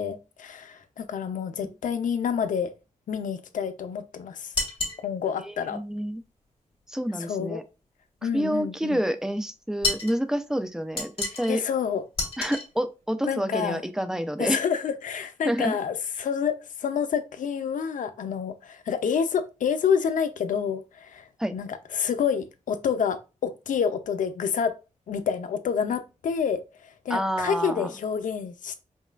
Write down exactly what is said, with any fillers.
だからもう絶対に生で見に行きたいと思ってます。今後あったら。そうなんですね。そう。うん首をうん切うん。る演出、難しそうですよね。絶え、対そう。お落となすんわけにはか、いかないので。なんか、それ、その作品は、あの、なんか映像、映像じゃないけど、はい。なんかすごい音が、大きい音でぐさみたいな音が鳴って、で、なんか影であ表現し